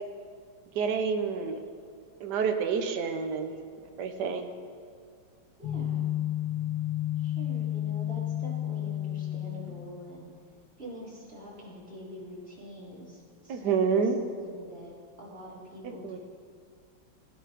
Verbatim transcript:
getting motivation and everything. Yeah, sure, you know, that's definitely understandable. And feeling stuck in a daily routine is certainly Mm-hmm. something that a lot of people Mm-hmm. do.